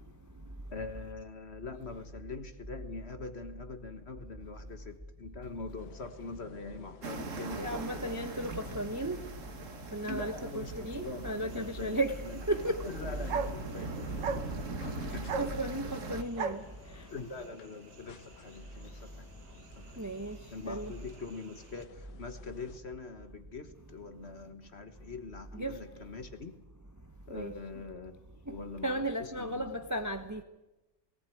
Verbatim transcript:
آه لا، ما بسلمش دقني ابدا ابدا ابدا لواحده ست، انتهى الموضوع بصرف النظر هي ايه محترمه كده. عامة يعني انتوا اللي خسرانين انها عملت سبورت دي، انا دلوقتي مفيش علاج. لا لا خسرانين خسرانين يعني. لا لا لا مش هنخسر حاجه، مش هنخسر حاجه. ماشي. كان بعد تكتبي ماسكه ماسكه ضرس انا بالجفت ولا مش عارف ايه اللي عامله زي الكماشه دي. آه ولا كمان الاسماء غلط بس هنعديه.